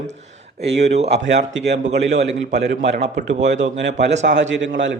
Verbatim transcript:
ഈ ഒരു അഭയാർത്ഥി ക്യാമ്പുകളിലോ അല്ലെങ്കിൽ പലരും മരണപ്പെട്ടു പോയതോ അങ്ങനെ പല സാഹചര്യങ്ങളാൽ